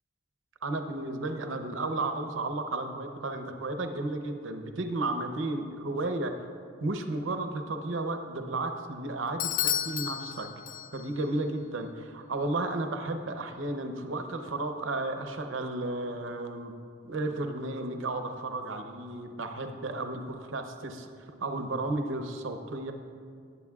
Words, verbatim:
انا بالنسبه لي انا بالاول عاوز اعلق على الهوايات بتاعتك. انت هواياتك جميله جدا، بتجمع ما بين هوايه مش مجرد لتضييع وقت، ده بالعكس دي اعاده تاهيل نفسك، فدي جميله جدا. او والله انا بحب احيانا في وقت الفراغ آه، اشغل آه، آه، برنامج اقعد اتفرج عليه. بحب او البودكاستس او البرامج الصوتيه